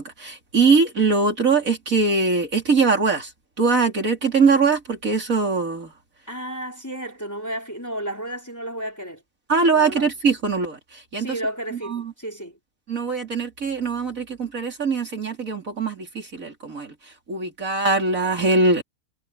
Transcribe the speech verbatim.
Y lo otro es que este lleva ruedas. Tú vas a querer que tenga ruedas porque eso... Ah, cierto, no me voy a fi- no, las ruedas sí no las voy a querer. Ah, lo vas a No, querer no. fijo en un lugar. Y Sí, lo entonces voy a querer fijo. no, Sí, sí. no voy a tener que, no vamos a tener que comprar eso ni enseñarte que es un poco más difícil el como el ubicarlas, el